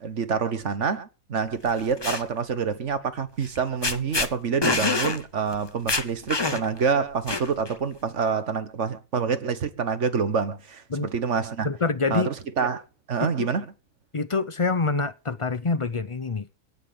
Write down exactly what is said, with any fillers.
ditaruh di sana. Nah, kita lihat parameter oseanografinya apakah bisa memenuhi apabila dibangun uh, pembangkit listrik tenaga pasang surut ataupun pas, uh, tenaga pas, pembangkit listrik tenaga gelombang. Seperti itu, Mas. Nah, Bentar, jadi uh, terus kita uh, gimana? Itu saya mena- tertariknya bagian ini nih.